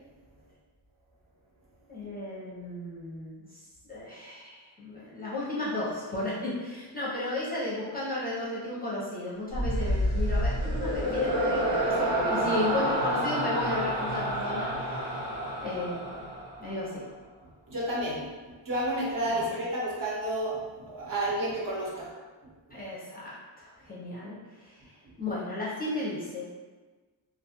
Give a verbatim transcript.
Em, s las últimas dos, por ahí. No, pero esa de buscando alrededor de ti un conocido. Muchas veces miro a ver qué quiere decir esta persona. Y si encuentro un conocido, me voy a hablar con esa persona. Eh, medio así. Yo también. Yo hago una entrada de bicicleta buscando a alguien que conozca. Exacto, genial. Bueno, la siete dice: